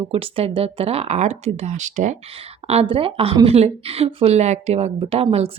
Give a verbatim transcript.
ಕುಡಿಸ್ತಾ ಇದ್ದ ಥರ ಆಡ್ತಿದ್ದ ಅಷ್ಟೇ. ಆದರೆ ಆಮೇಲೆ ಫುಲ್ ಆ್ಯಕ್ಟಿವ್ ಆಗಿಬಿಟ್ಟ, ಮಲಗಿಸ್